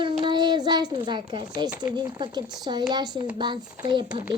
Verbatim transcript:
Yorumlara yazarsınız arkadaşlar. İstediğiniz paketi söylerseniz ben size yapabilirim.